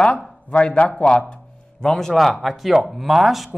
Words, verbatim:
vai dar quatro. Vamos lá, aqui ó, mais com